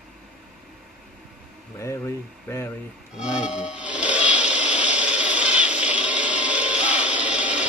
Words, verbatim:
Very, very lazy.